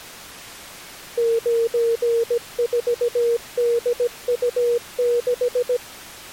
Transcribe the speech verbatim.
(no speech)